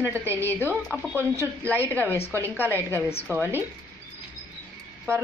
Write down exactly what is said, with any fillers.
అన్నట్టు తెలియదు. అప్పుడు కొంచెం లైట్గా వేసుకోవాలి, ఇంకా లైట్గా వేసుకోవాలి.